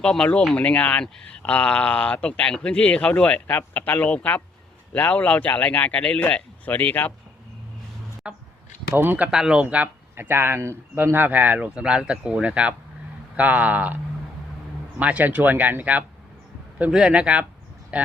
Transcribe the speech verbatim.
ก็มาร่วมในงานตกแต่งพื้นที่เขาด้วยครับกัปตันโรมครับแล้วเราจะรายงานกันเรื่อยๆสวัสดีครับครับผมกัปตันโรมครับอาจารย์เบิ้มท่าแพโรมสำราญรัตนกูลนะครับก็มาเชิญชวนกันครับเพื่อนๆนะครับ